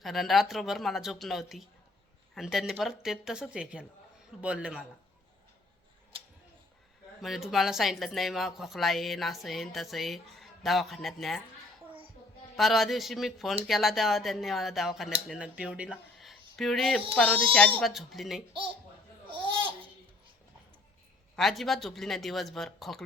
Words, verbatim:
कारण रात्रभर मला झोप नव्हती आणि त्यांनी परत ते तसंच हे केलं, बोलले मला म्हणजे तुम्हाला सांगितलं नाही मग खोकला येईन असं येईन तसं आहे दवाखान्यात न्या. परवा दिवशी मी फोन केला तेव्हा त्यांनी मला दवाखान्यात नेलं पिवडीला. पिवडी परवा दिवशी अजिबात झोपली नाही, अजिबात झोपली नाही दिवसभर खोकला